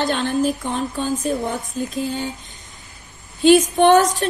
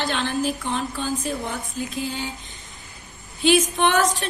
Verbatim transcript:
आज आनंद ने कौन कौन से वर्ड्स लिखे हैं। He is first